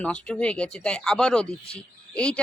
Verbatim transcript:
নষ্ট হয়ে গেছে, তাই আবারও দিচ্ছি। এইটা